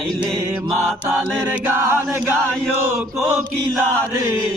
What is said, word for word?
মাতালের গান গায়ো কোকিলা রে।